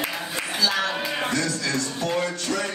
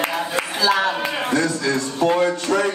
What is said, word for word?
Loud. This is for Trey.